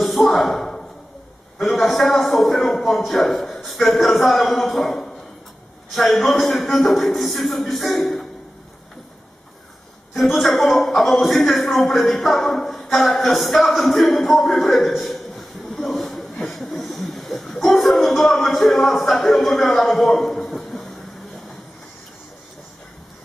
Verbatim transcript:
soare. Pentru că seara să ofere un concert spre pierzarea multor. Și ai noștri cântă plictisiți în biserică. Te duci acolo, am auzit despre un predicator care a căscat în timpul propriei predici. Cum să nu doarmă ceilalți dacă el dormea la un bun?